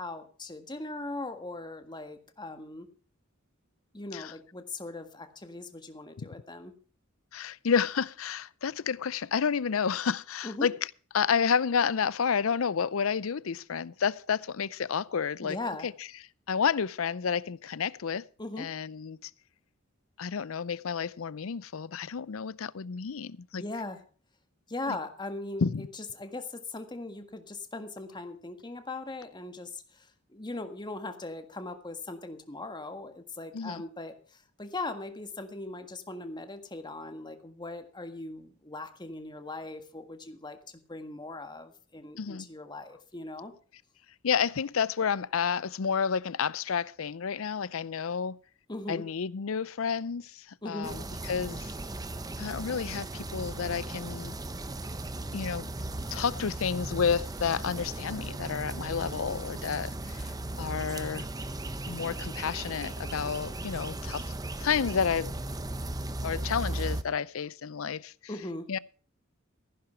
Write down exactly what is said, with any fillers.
out to dinner, or like, um, you know, like what sort of activities would you want to do with them? You know, that's a good question. I don't even know. hmm Like, I I haven't gotten that far. I don't know what would I do with these friends. That's that's what makes it awkward. Like, Yeah. okay, I want new friends that I can connect with hmm and I don't know, make my life more meaningful, but I don't know what that would mean. Like Yeah. like Yeah. I mean, it just, I guess it's something you could just spend some time thinking about it and just, you know, you don't have to come up with something tomorrow. It's like, mhm, um, but, but yeah, it might be something you might just want to meditate on. Like, what are you lacking in your life? What would you like to bring more of in mhm. into your life, you know? Yeah, I think that's where I'm at. It's more of like an abstract thing right now. Like I know I Mhm. need new friends um, Mhm. because I don't really have people that I can, you know, talk through things with that understand me, that are at my level, or that are more compassionate about, you know, tough times that I've or challenges that I face in life. Mhm. Yeah,